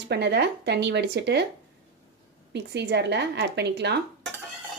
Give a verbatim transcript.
பண்ணதை தண்ணி வடிச்சிட்டு மிக்ஸி ஜாரில் ஆட் பண்ணிக்கலாம்.